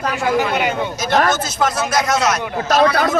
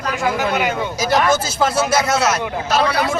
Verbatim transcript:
এটা পঁচিশ পার্সেন্ট দেখা যায়, তার মানে